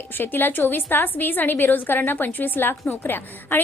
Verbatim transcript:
शेतीला चोवीस तास वीज आणि बेरोजगारांना पंचवीस लाख नोकऱ्या आणि